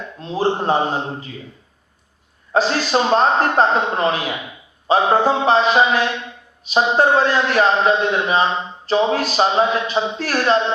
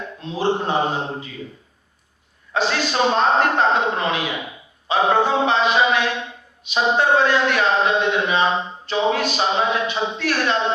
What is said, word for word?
ਮੂਰਖ ਨਾਲ ਨਾ ਦੂਜੀ। ਅਸੀਂ ਸੰਵਾਦ ਦੀ ਤਾਕਤ ਬਣਾਉਣੀ ਹੈ। ਔਰ ਪ੍ਰਥਮ ਪਾਤਸ਼ਾਹ ਨੇ ਸੱਤਰ ਵਰਿਆਂ ਦੀ ਆਰਜਾ ਦੇ ਦਰਮਿਆਨ ਚੌਵੀ ਸਾਲਾਂ 'ਚ ਛੱਤੀ ਹਜ਼ਾਰ